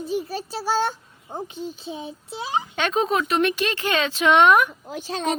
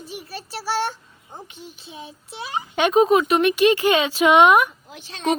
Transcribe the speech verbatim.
জিজ্ঞাসা করো ও কি খেয়েছে? এ কুকুর তুমি কি খেয়েছো?